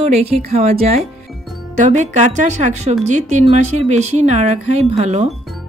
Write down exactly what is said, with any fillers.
রেখে খাওয়া যায়, তবে কাঁচা শাকসবজি তিন মাসের বেশি না রাখাই ভালো।